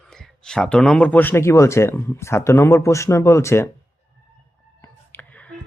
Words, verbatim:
সতেরো নম্বর প্রশ্নে কি বলছে? সতেরো নম্বর প্রশ্ন বলছে